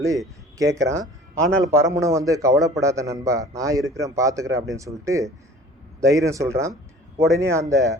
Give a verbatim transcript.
சொல்லி கேட்குறான். ஆனால் பரமனும் வந்து கவலைப்படாத நண்பா, நான் இருக்கிறேன் பார்த்துக்கிறேன் அப்படின்னு சொல்லிட்டு தைரியம் சொல்கிறான். உடனே அந்த